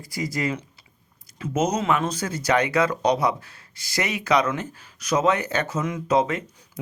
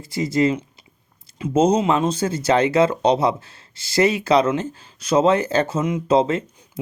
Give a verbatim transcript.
দেখছি যে বহু মানুষের জায়গার অভাব, সেই কারণে সবাই এখন টবে